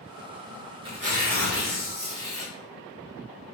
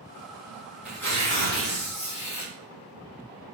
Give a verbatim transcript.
(no speech)